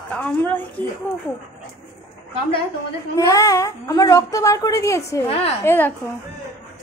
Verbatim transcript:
আমরা কি করব? কামড়ায় তোমাদের? হ্যাঁ, আমার রক্ত বার করে দিয়েছে। এই দেখো।